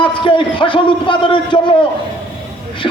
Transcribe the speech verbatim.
আজকে এই ফসল উৎপাদনের জন্য